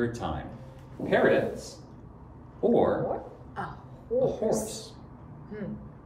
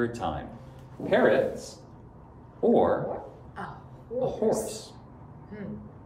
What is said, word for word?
Third time. Parrots or a horse. A horse. Hmm.